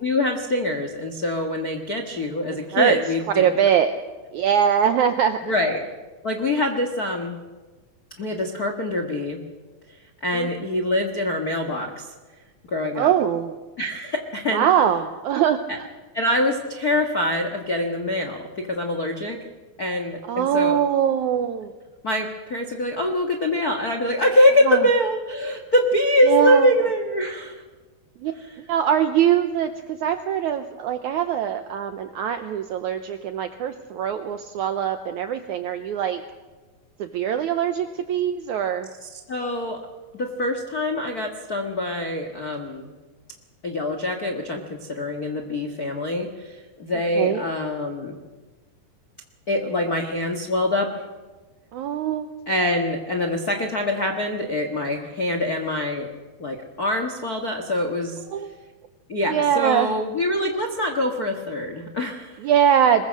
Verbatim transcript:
You have stingers, and so when they get you as a It kid, hurts we quite a did bit. Yeah. Right. Like, we had this, um we had this carpenter bee, and he lived in our mailbox growing up. Oh, And wow. and I was terrified of getting the mail because I'm allergic, and and so Oh. my parents would be like, "Oh, go get the mail," and I'd be like, "I can't get the Oh, mail. The bee is yeah. living there." Yeah. Now, are you the? Because I've heard of like I have a um an aunt who's allergic and like her throat will swell up and everything. Are you like severely allergic to bees or? So the first time I got stung by um, a yellow jacket, which I'm considering in the bee family, they Okay. um, it like my hand swelled up, Oh. and and then the second time it happened, it my hand and my like arm swelled up. So it was, Oh. yeah. Yeah. So we were like, let's not go for a third. Yeah.